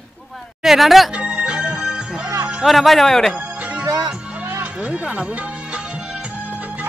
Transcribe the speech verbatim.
Để nào nữa. Ờ, nằm bay nằm bay ở đây.